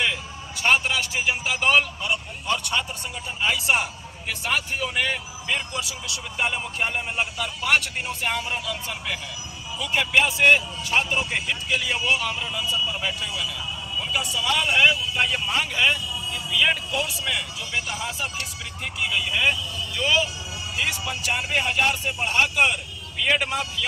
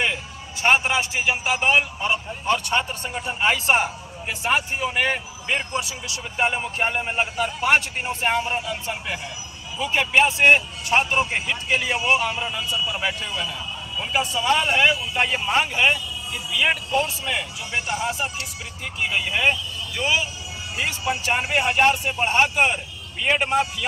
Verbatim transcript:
छात्र राष्ट्रीय जनता दल और, और छात्र संगठन आयशा के साथियों ने वीर कुंवर सिंह विश्वविद्यालय मुख्यालय में लगातार पांच दिनों से आमरण अनशन पे है। भूखे प्यासे छात्रों के हित के लिए वो आमरण अनशन पर बैठे हुए हैं। उनका सवाल है, उनका ये मांग है कि बीएड कोर्स में जो बेतहाशा फीस वृद्धि की गई है, जो फीस पंचानवे हजार से बढ़ाकर बीएड माफिया